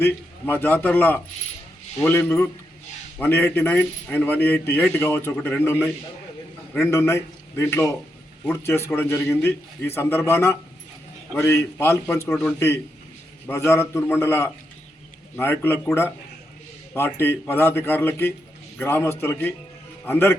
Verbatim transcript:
మా జాతరల polling booth one eighty nine and one eighty eight కావచ్చు, ఒకటి రెండు ఉన్నాయి రెండు ఉన్నాయి దీంట్లో పూర్తి చేసుకోవడం జరిగింది. ఈ సందర్భాన మరి పాలు పంచుకున్నటువంటి బజారత్నూర్ మండల నాయకులకు కూడా, పార్టీ పదాధికారులకి, గ్రామస్తులకి అందరికీ